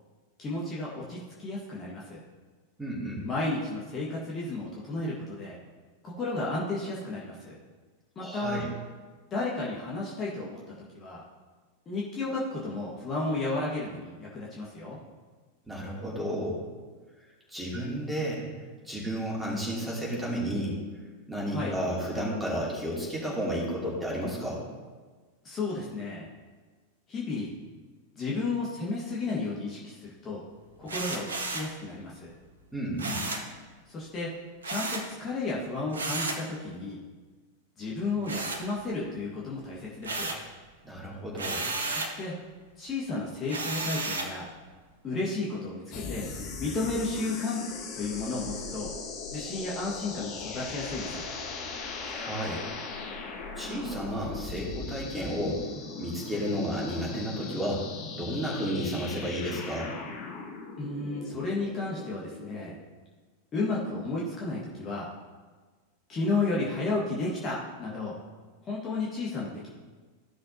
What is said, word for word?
気持ちが落ち着きやすくなります。うんうん。毎日の生活リズムを整えることで心が安定しやすくなります。また、はい。誰かに話したいと思った時は日記を書くことも不安を和らげるのに役立ちますよ。なるほど。自分で自分を安心させるために何はい。か普段から気をつけた方がいいことってありますか？そうですね。日々自分を責めすぎないように意識すると心が落ち着きやすくなります。うんうん。そしてちゃんと疲れや不安を感じた時に自分を休ませるということも大切です。なるほど。そして小さな成功体験や嬉しいことを見つけて認める習慣というものを持つと自信や安心感が育ちやすいです。はい。小さな成功体験を見つけるのが苦手な時はどんな風に探せばいいですか？うーん、それに関してはですね、うまく思いつかないときは、昨日より早起きできたなど、本当に小さな出来